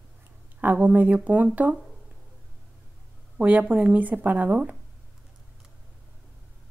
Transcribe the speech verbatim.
hago medio punto, voy a poner mi separador